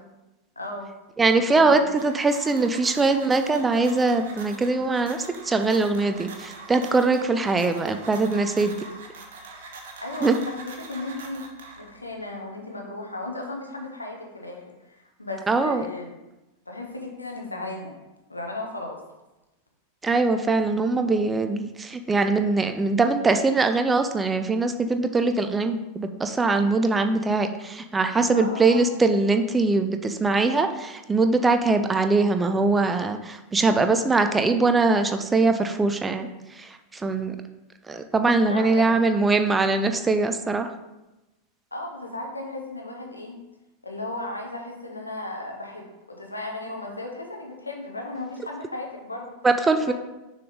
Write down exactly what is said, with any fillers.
يعني في اوقات كده تحسي ان في شوية نكد عايزة تنكدي يوم على نفسك تشغلي الاغنية دي دي هتكرهك في الحياة بقى بتاعت النسيت دي. أيوه بتحسسك إن أنتِ متخانة وإن أنتِ مجروحة وأنتِ أصلًا ما فيش حد في حياتِك في الآخر، بس اه باحسِّك أنتِ يعني زعلانة، زعلانة وخلاص. ايوه فعلا هما بي يعني من من- ده من تأثير الاغاني اصلا يعني في ناس كتير بتقولك الاغاني بتأثر على المود العام بتاعك على حسب البلاي ليست اللي انتي بتسمعيها المود بتاعك هيبقى عليها ما هو مش هبقى بسمع كئيب وانا شخصية فرفوشة يعني ف طبعا الاغاني ليها وساعات عامل مهم على النفسية الصراحة. آه، بس ساعات كده تحسّي إن الواحد إيه، اللي هو عايزة أحس إن أنا باحب، وتسمعي أغاني رومانسية وتحسّي إنِّك بتحبي، برغم إن ما فيش حد في حياتِك برضه. بدخل في